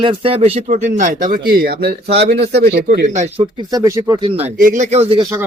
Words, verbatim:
এর চেয়ে বেশি প্রোটিন নাই, তারপর কি আপনার সয়াবিনের চেয়ে বেশি প্রোটিন নাই, শুটকির চেয়ে বেশি প্রোটিন নাই, এগুলা কেউ জিজ্ঞাসা